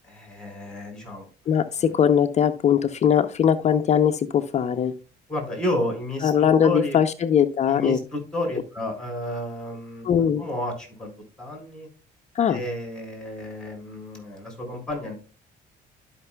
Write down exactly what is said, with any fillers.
Ehm, diciamo Ma secondo te appunto fino a fino a quanti anni si può fare? Guarda, io i miei Parlando di istruttori fasce di i età miei nel istruttori ora ehm, Mh. l'uomo ha cinquantotto anni, Ah. ehm, la sua compagna